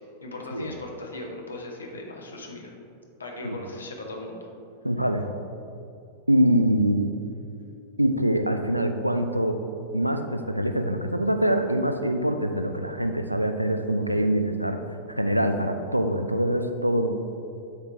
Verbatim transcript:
Importación y exportación, no puedes decir de, ah, eso es mío, para que lo conoce sepa todo el mundo. Vale. Y, y que al final, cuanto más desnaturalices lo que estás tratando de hacer y más te importes de lo que la gente sabe hacer según qué bienestar general para todos, entonces todo